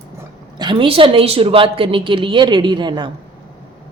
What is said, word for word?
हमेशा नई शुरुआत करने के लिए रेडी रहना।